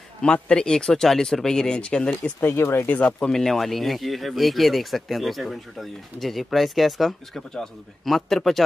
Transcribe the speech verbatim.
मात्र एक सौ चालीस रुपए की रेंज के अंदर इस तरह की वैरायटीज आपको मिलने वाली हैं। एक ये देख सकते हैं दोस्तों। जी जी, प्राइस क्या है इसका? इसका पचास रुपए, मात्र पचास